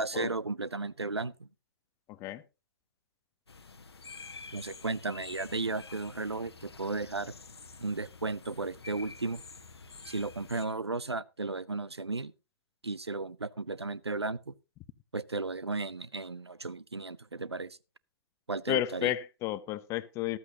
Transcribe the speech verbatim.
acero oh. completamente blanco. Ok. Entonces cuéntame, ya te llevaste dos relojes, te puedo dejar un descuento por este último. Si lo compras en oro rosa, te lo dejo en once mil, y si lo compras completamente blanco, pues te lo dejo en, en ocho mil quinientos. ¿Qué te parece? ¿Cuál te gustaría? Perfecto, perfecto.